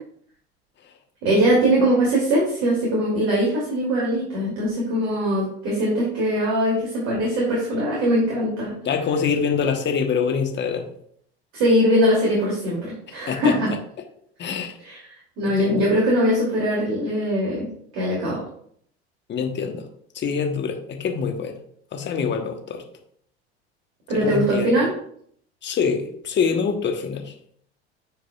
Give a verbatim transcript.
Ella tiene como esa esencia, así como, y la hija sale igualita, entonces como que sientes que, ay, que se parece el personaje, me encanta. Ah, es como seguir viendo la serie, pero por Instagram. Seguir viendo la serie por siempre. No, yo, yo creo que no voy a superar eh, que haya acabado. Me entiendo. Sí, es dura. Es que es muy buena. O sea, a mí igual me gustó harto. Se ¿Pero la te gustó el mantiene. final? Sí, sí, me gustó el final.